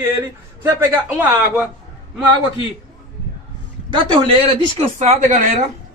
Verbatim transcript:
Ele, você vai pegar uma água, uma água aqui da torneira, descansada, galera.